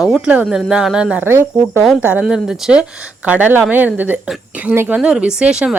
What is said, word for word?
அவுட்டில் வந்திருந்தேன். ஆனால் நிறைய கூட்டம் திறந்துருந்துச்சு, கடலாமே இருந்தது. இன்றைக்கி வந்து ஒரு விசேஷம்